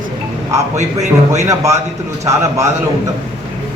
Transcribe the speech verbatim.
ఆ పోయిపోయిన పోయిన బాధితులు చాలా బాధలో ఉంటారు.